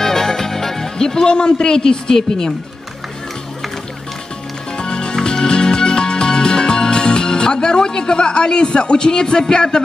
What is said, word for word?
дипломом третьей степени. Огородникова Алиса, ученица пятого